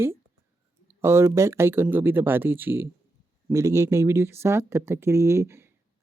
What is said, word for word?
और bell icon को भी दबा दीजिए। मिलेंगे एक नई वीडियो के साथ, तब तक के लिए